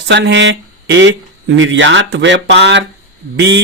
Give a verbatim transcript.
option है ए निर्यात व्यापार, बी